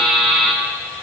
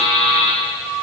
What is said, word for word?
(no speech)